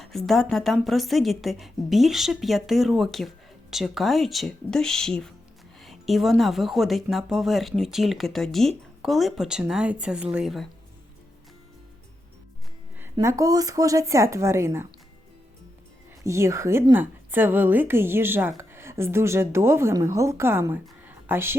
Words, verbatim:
здатна там просидіти більше п'яти років, чекаючи дощів. І вона виходить на поверхню тільки тоді, коли починаються зливи. На кого схожа ця тварина? Єхидна – це великий їжак з дуже довгими голками, а ще